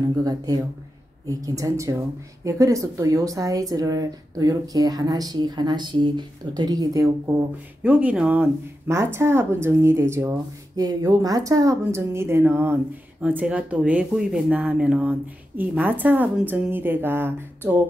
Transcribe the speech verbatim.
하는 것 같아요. 예, 괜찮죠. 예, 그래서 또 요 사이즈를 또 이렇게 하나씩 하나씩 또 드리게 되었고, 여기는 마차 화분 정리되죠. 예, 요 마차 화분 정리대는 어, 제가 또 왜 구입했나 하면은 이 마차 화분 정리대가 조금